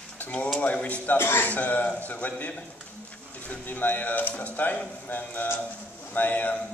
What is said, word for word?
Tomorrow I will start with uh, the wet bib. It will be my uh, first time, and uh, my um,